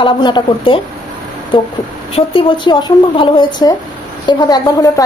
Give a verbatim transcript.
কালা ভুনাটা করতে। তো সত্যি বলছি অসম্ভব ভালো হয়েছে। এভাবে একবার হলে